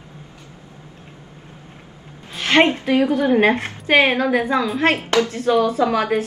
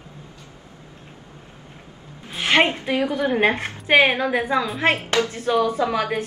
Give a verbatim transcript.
はい、ということでね、せーのでさん、はい、ごちそうさまで